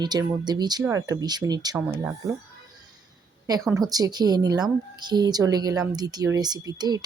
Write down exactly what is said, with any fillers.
মিনিটের মধ্যে ভিজলো আর একটা বিশ মিনিট সময় লাগলো। এখন হচ্ছে খেয়ে নিলাম, খেয়ে চলে গেলাম দ্বিতীয় রেসিপিতে।